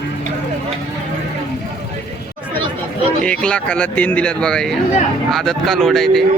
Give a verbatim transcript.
एक लाखाला तीन दिल्यात बघा. हे आदत कालवड आहे ते.